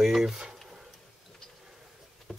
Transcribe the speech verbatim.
Leave.